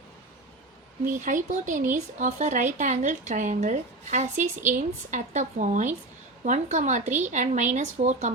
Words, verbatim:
The hypotenuse of a right angle triangle has its ends at the points one, three and minus four,